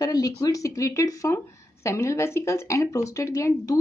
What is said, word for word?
there are liquid secreted from seminal vesicles and prostate gland do